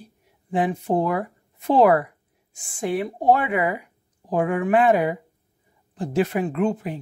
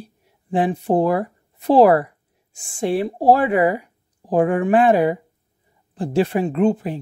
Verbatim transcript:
then four, four. Same order, order matter, but different grouping.